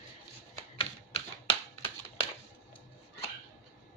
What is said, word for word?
(no speech)